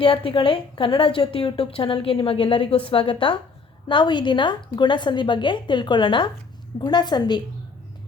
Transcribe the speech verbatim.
ವಿದ್ಯಾರ್ಥಿಗಳೇ, ಕನ್ನಡ ಜ್ಯೋತಿ ಯೂಟ್ಯೂಬ್ ಚಾನಲ್ಗೆ ನಿಮಗೆಲ್ಲರಿಗೂ ಸ್ವಾಗತ. ನಾವು ಈ ದಿನ ಗುಣಸಂಧಿ ಬಗ್ಗೆ ತಿಳ್ಕೊಳ್ಳೋಣ. ಗುಣಸಂಧಿ